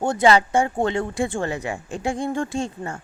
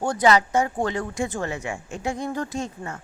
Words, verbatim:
ও যার তার কোলে উঠে চলে যায়, এটা কিন্তু ঠিক না।